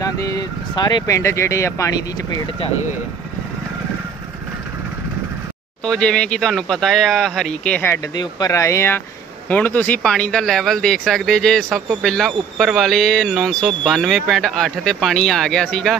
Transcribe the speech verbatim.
ਦੇ ਸਾਰੇ ਪਿੰਡ ਜਿਹੜੇ ਆ ਪਾਣੀ ਦੀ ਚਪੇਟ 'ਚ ਆਏ ਹੋਏ ਆ। ਤੋ ਜਿਵੇਂ ਕਿ ਤੁਹਾਨੂੰ ਪਤਾ ਆ ਹਰੀਕੇ ਹੈੱਡ ਦੇ ਉੱਪਰ ਆਏ ਆ। ਹੁਣ ਤੁਸੀਂ ਪਾਣੀ ਦਾ ਲੈਵਲ ਦੇਖ ਸਕਦੇ ਜੇ। ਸਭ ਤੋਂ ਪਹਿਲਾਂ ਉੱਪਰ ਵਾਲੇ ਨੌ ਸੌ ਬਾਨਵੇਂ ਪੁਆਇੰਟ ਅੱਠ 'ਤੇ ਪਾਣੀ ਆ ਗਿਆ ਸੀਗਾ